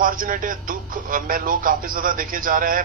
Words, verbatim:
Fortunate दुख में लोग काफी ज्यादा देखे जा रहे हैं।